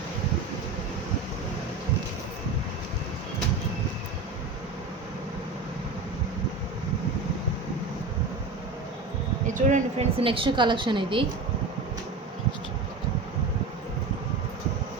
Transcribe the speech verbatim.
ఇది చూడండి friends, next collection ఇది.